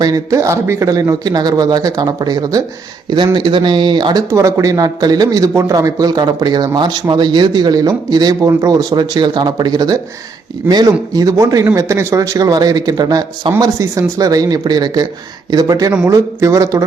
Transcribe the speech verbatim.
பயணித்து அரபிக்கடலை நோக்கி நகர்வதாக காணப்படுகிறது. இதன் இதனை அடுத்து வரக்கூடிய நாட்களிலும் இது போன்ற அமைப்புகள் காணப்படுகிறது. மார்ச் மாத இறுதிகளிலும் இதே போன்ற ஒரு சுழற்சிகள் காணப்படுகிறது. மேலும் இது போன்ற இன்னும் எத்தனை சுழற்சிகள் வர இருக்கின்றன, சம்மர் சீசன்ஸ்ல ரெயின் எப்படி இருக்கு, இதை பற்றியான முழு விவரத்துடன்